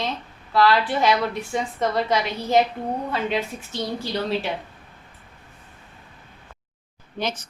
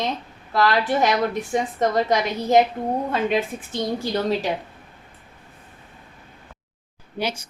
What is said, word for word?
Car जो है वो डिस्टेंस कवर कर रही है two hundred sixteen kilometre. Next